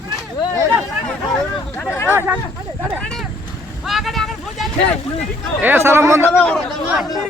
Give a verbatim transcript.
ఏ స్థలం ముందు